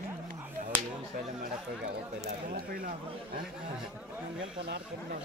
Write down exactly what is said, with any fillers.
पहले मेरा कोई पहला पहला